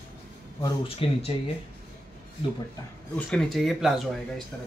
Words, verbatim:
और उसके नीचे ये दुपट्टा, उसके नीचे ये प्लाजो आएगा इस तरह